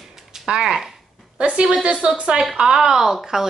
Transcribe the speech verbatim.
All right, let's see what this looks like all colored.